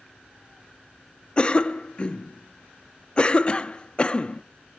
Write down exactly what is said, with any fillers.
(no speech)